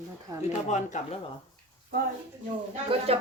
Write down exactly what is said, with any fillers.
จุฑาพรกลับแล้วเหรอก็โยก็จะ